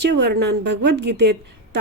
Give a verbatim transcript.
चे वर्णन भगवद्गीतेत